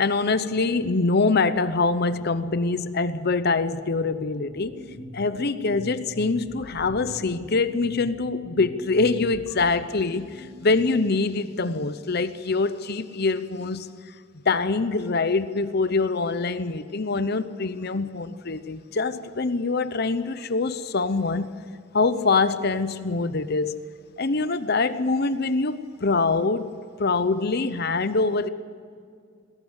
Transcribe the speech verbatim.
And honestly, no matter how much companies advertise durability, every gadget seems to have a secret mission to betray you exactly when you need it the most. Like your cheap earphones dying right before your online meeting on your premium phone freezing, just when you are trying to show someone how fast and smooth it is. And you know that moment when you proud proudly hand over